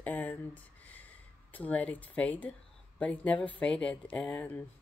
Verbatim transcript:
and to let it fade, but it never faded, and